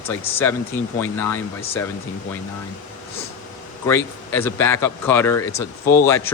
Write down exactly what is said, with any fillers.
It's like seventeen point nine by seventeen point nine. Great as a backup cutter. It's a full electric.